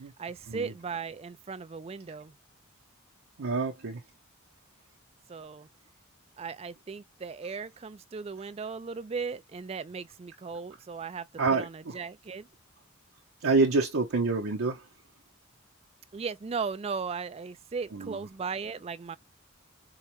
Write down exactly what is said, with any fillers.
I Mm. sit by in front of a window, Ah, okay. so I I think the air comes through the window a little bit, and that makes me cold. So I have to put Ah, on a jacket. ah, you just open your window. Yes, no, no. I I sit Mm. close by it, like my